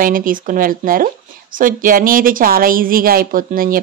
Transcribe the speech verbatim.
పైన తీసుకుని వెళ్తున్నారు. సో జర్నీ అయితే చాలా ఈజీగా అయిపోతుందని